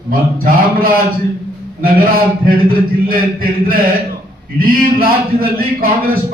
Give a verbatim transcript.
ಚಾಮರಾಜ ನಗರ ಅಂತ ಹೇಳಿದ್ರೆ ಜಿಲ್ಲೆ ಅಂತ ಹೇಳಿದ್ರೆ ಇಡೀ ರಾಜ್ಯದಲ್ಲಿ ಕಾಂಗ್ರೆಸ್